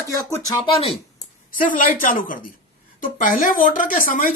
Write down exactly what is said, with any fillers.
किया, कुछ छापा नहीं, सिर्फ लाइट चालू कर दी। तो पहले वोटर के समय